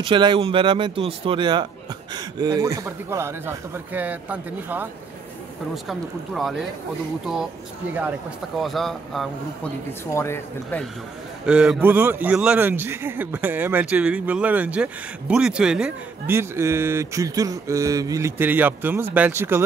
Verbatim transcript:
Ce l'hai un, veramente una storia... È molto particolare, esatto, perché tanti anni fa, per uno scambio culturale, ho dovuto spiegare questa cosa a un gruppo di, di suore del Belgio. Ee, bunu yıllar önce, hemen çevireyim, yıllar önce bu ritüeli bir e, kültür e, birlikleri yaptığımız Belçikalı